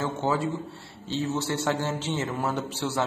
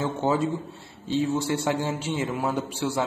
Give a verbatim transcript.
meu código e você sai ganhando dinheiro. Manda para seus amigos.